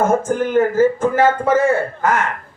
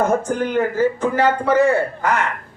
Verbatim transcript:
ಹಚ್ಚಲಿಲ್ಲ ಪುಣ್ಯಾತ್ಮರೇ. ಹಾ